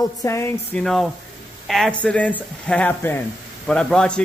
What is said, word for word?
tanks, you know, accidents happen. But I brought you